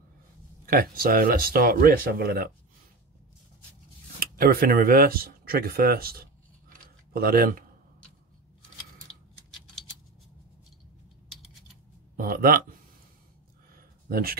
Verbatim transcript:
Okay, so let's start reassembling it. Everything in reverse, trigger first, put that in, like that, then just